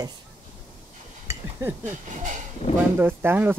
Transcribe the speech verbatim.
Cuando están los